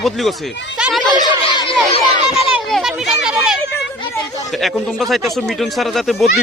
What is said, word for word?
বদলি করছে এখন তোমরা চাইতেছো মিটন ছাড়া যাতে বদলি